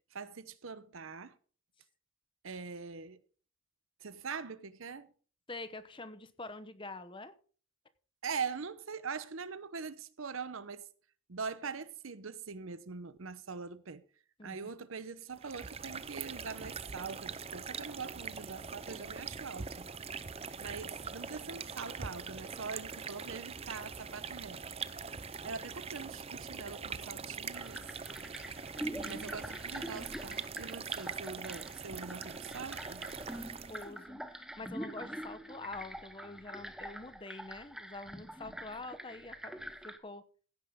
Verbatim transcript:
Facite plantar. É... Você sabe o que que é? Sei, que é o que chamo de esporão de galo, é? É, eu não sei, eu acho que não é a mesma coisa de esporão, não, mas dói parecido assim mesmo no- na sola do pé. Aí o Uhum. ortopedista só falou que tem que usar mais salto. Tipo, só que eu não gosto muito de usar salto, eu já me acho alta. Mas não precisa ser um salto alto, né? Só ele falou pra evitar sapato reto. Aí eu até comprei um chinelo com saltinho, mas, mas eu gosto de usar os saltos. E você, você usa, você usa bastante salto? Uso. Mas eu não gosto de salto alto. Eu, eu, geral- eu mudei, né? Usava muito salto alto, aí acabou- ficou.